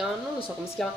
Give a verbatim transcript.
Não, não só com esse que ela